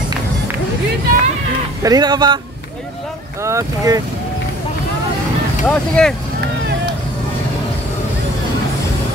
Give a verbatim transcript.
Kanina ka pa? Ayun lang. Ah, sige. Oh, sige.